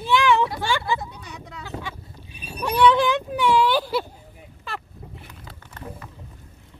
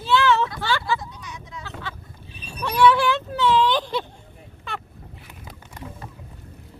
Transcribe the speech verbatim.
Will you hit me?